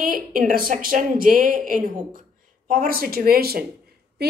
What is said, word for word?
intersection J in hook. Power situation. P